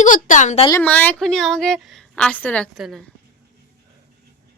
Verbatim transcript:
করতাম, তাহলে মা এখনই আমাকে আসতে রাখতো না।